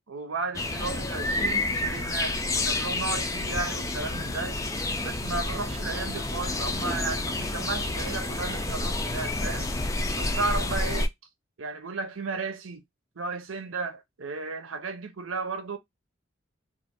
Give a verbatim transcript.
O waardeloze tecnologica بس ما بروحش الايام دي خالص. اما يعني ما بيكملش كده كلها بنجربه يعني فاهم. بس تعرف بقى ايه يعني بيقول لك في مراسي في هيسندا، إيه الحاجات دي كلها برضو